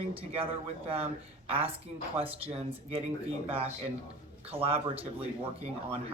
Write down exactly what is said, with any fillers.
together with them, asking questions, getting feedback, and collaboratively working on